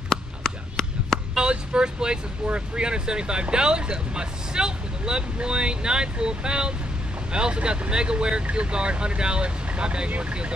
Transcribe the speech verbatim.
College first place is worth three hundred seventy-five dollars. That was myself with eleven point nine four pounds. I also got the Mega Wear Keel Guard, one hundred dollars. My Mega Wear Keel Guard.